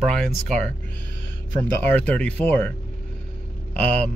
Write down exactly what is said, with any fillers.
Brian's car from the R thirty-four. Um,